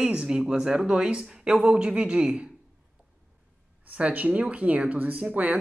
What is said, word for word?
seis vírgula zero dois, eu vou dividir sete mil quinhentos e cinquenta